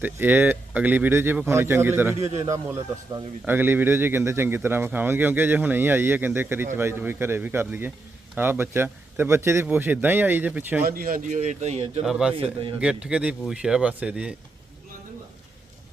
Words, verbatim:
ਤੇ ਇਹ ਅਗਲੀ ਵੀਡੀਓ 'ਚ ਵਿਖਾਉਣੀ ਚੰਗੀ ਤਰ੍ਹਾਂ ਵੀਡੀਓ 'ਚ ਇਹਨਾਂ ਮੁੱਲ ਦੱਸ ਦਾਂਗੇ ਵੀ ਅਗਲੀ ਵੀਡੀਓ 'ਚ ਕਹਿੰਦੇ ਚੰਗੀ ਤਰ੍ਹਾਂ ਵਿਖਾਵਾਂਗੇ ਕਿਉਂਕਿ ਜੇ ਹੁਣੇ ਹੀ ਆਈ ਹੈ ਕਹਿੰਦੇ ਕਰੀ ਚਵਾਈ ਚਵਾਈ ਘਰੇ ਵੀ ਕਰ ਲਈਏ ਆਹ ਬੱਚਾ ਤੇ ਬੱਚੇ ਦੀ ਪੂਛ ਇਦਾਂ ਹੀ ਆਈ ਜੇ ਪਿੱਛੋਂ ਹਾਂਜੀ ਹਾਂਜੀ ਇਦਾਂ ਹੀ ਹੈ ਜਦੋਂ ਬਸ ਗਿੱਠ ਕੇ ਦੀ ਪੂਛ ਹੈ ਬਸ ਇਹਦੀ